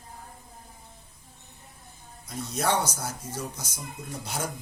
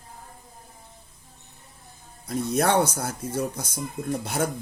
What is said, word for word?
आणि या वसाहती जवळपास संपूर्ण भारत